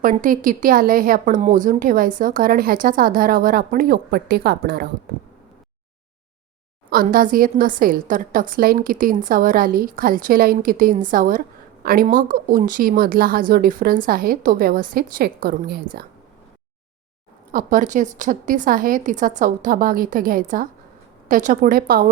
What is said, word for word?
पण ते किती आलं आहे हे आपण मोजून ठेवायचं, कारण ह्याच्याच आधारावर आपण योगपट्टी कापणार आहोत. अंदाज येत नसेल तर टक्स लाईन किती इंचावर आली, खालची लाईन किती इंचावर, आणि मग उंचीमधला हा जो डिफरन्स आहे तो व्यवस्थित चेक करून घ्यायचा. अप्पर चेस्ट छत्तीस आहे, तिचा चौथा भाग इथे घ्यायचा. त्याच्या पुढे पाऊण